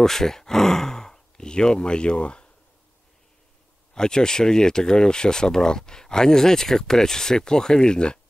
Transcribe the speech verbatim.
Слушай, ё-моё. А чё Сергей-то говорил, все собрал. А они знаете, как прячутся? Их плохо видно.